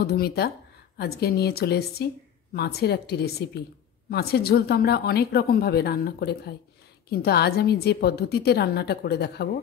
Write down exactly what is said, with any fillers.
মধুমিতা আজকে নিয়ে চলে এসেছি মাছের একটি রেসিপি। মাছের ঝোল তো আমরা অনেক রকম ভাবে রান্না করে খাই, কিন্তু আজ আমি যে পদ্ধতিতে রান্নাটা করে দেখাবো